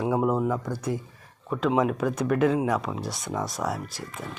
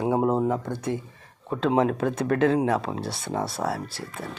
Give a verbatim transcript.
సంఘంలో ఉన్న ప్రతి కుటుంబాన్ని, ప్రతి బిడ్డని జ్ఞాపకం చేస్తున్నా, సహాయం చేయండి.